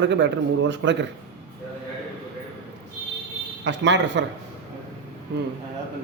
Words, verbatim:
Battery ಮೂರು ವರ್ಷ ಕೊಡಕ್ರಿ ಅಷ್ಟು ಮಾಡ್ರಿ ಸರ್. ಹ್ಞೂ